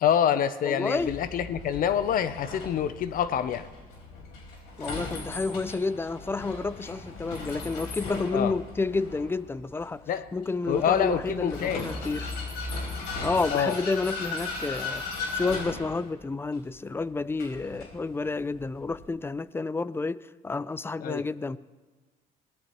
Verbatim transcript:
آه، أنا س يعني والله؟ بالأكل اللي إحنا كلناه والله حسيت إنه أكيد أطعم يعني. والله طب دي حاجة كويسة جدًا، أنا بصراحة ما جرّبتش أصلًا الكبابجي، لكن الأوركيد باكل منّه آه. كتير جدًا، جدًا بصراحة، لأ، ممكن من آه، المطاعم لأ أوركيد الوحيدة اللي ممتاز. باكلها كتير. آه، باحب آه. دايمًا آكل هناك في وجبة اسمها وجبة المهندس، الوجبة دي وجبة رايقة جدًا، لو رُحت أنت هناك تاني برضه إيه، أ أنصحك بيها أيوه. جدًا.